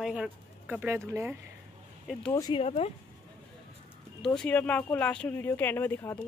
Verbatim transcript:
हमारे घर कपड़े धुले हैं। ये दो सिरप है, दो सिरप मैं आपको लास्ट में वीडियो के एंड में दिखा दूँगा।